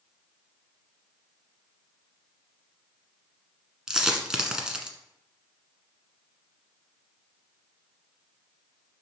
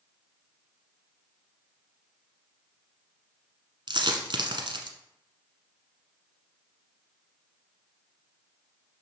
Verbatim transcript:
(no speech)